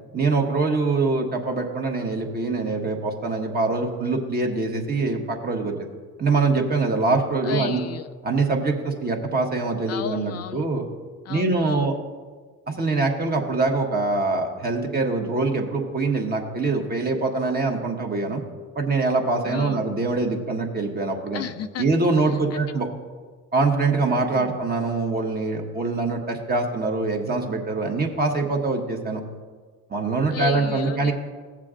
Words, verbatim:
నేను ఒకరోజు చెప్పా పెట్టకుండా నేనెళ్ళిపోయి, నేను రేపొస్తానని చెప్పి, ఆ రోజు ఫుల్లు క్లియర్ జేసేసి పక్క రోజుకొచ్చేసా. అంటే మనం జెప్పాం గదా! లాస్ట్ రోజు అన్ని అయ్యో! అన్ని సబ్జెక్ట్స్ ఎట్ట పాసయ్యామో అవును. తెలీదన్నట్టు. అవును. నేను అవునవును. అసలు నేను యాక్చువల్‌గా అప్పటిదాకా ఒక హెల్త్ కేర్ రోల్‌కెప్పుడు పోయింది నాకు తెలీదు. ఫెయిలయిపోతాననే అనుకుంటా బోయాను. బట్ నేనెలా పాసయ్యానో ఆ! నాకు దేవుడే దిక్కన్నట్టు ఎళ్ళిపోయాను అప్పటికని. ఏదో అంటే నోటికొచ్చినట్టు బ కాన్ఫిడెంట్‌గా మాట్లాడుతున్నాను. వోళ్ళని వోళ్ళు నన్ను టెస్ట్ చేస్తున్నారు. ఎగ్జామ్స్ బెట్టారు. అన్నీ పాసయిపోతా వచ్చేసాను. మనలోనూ టాలెంట్ ఉంది. అయ్యో! కానీ